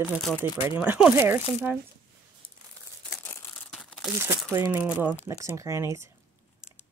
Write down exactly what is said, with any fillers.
difficulty braiding my own hair sometimes. Just for cleaning little nooks and crannies.